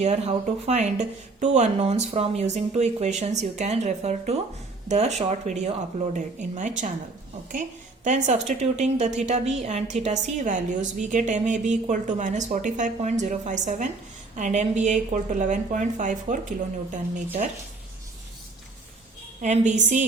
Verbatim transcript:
Here how to find two unknowns from using two equations, you can refer to the short video uploaded in my channel. Okay. Then substituting the theta b and theta c values, we get M A B equal to minus forty-five point zero five seven and M B A equal to eleven point five four kilonewton meter. M B C